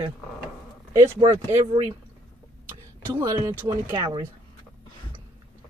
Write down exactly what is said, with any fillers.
It's worth every two hundred twenty calories.